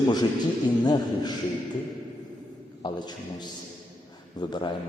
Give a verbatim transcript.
У житті і не грішити, але чомусь вибираємо